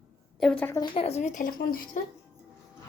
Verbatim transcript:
Evet arkadaşlar, az önce telefon düştü.